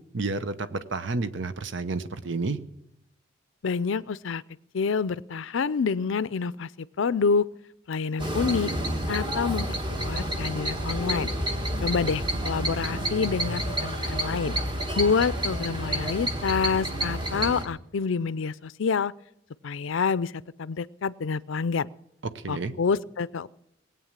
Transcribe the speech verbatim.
biar tetap bertahan di tengah persaingan seperti ini? Banyak usaha kecil bertahan dengan inovasi produk, pelayanan unik, atau memperkuat kehadiran online. Coba deh kolaborasi dengan U M K M lain, buat program loyalitas atau aktif di media sosial supaya bisa tetap dekat dengan pelanggan. Oke. Fokus ke